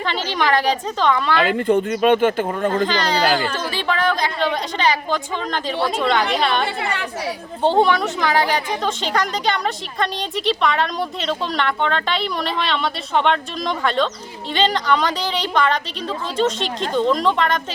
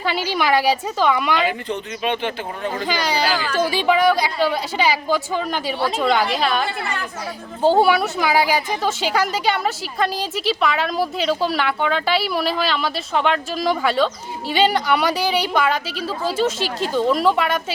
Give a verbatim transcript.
এখানেরই মারা গেছে। তো আমার এমনি চৌধুরীপাড়াও তো একটা ঘটনা ঘটেছিল অনেকদিন আগে। চৌধুরীপাড়াও একটা, সেটা এক বছর না দেড় বছর আগে, হ্যাঁ বহু মানুষ মারা গেছে। তো সেখান থেকে আমরা শিক্ষা নিয়েছি কি পাড়ার মধ্যে এরকম না করাটাই মনে হয় আমাদের সবার জন্য ভালো। ইভেন আমাদের এই পাড়াতে কিন্তু প্রচুর শিক্ষিত, অন্য পাড়ার থেকে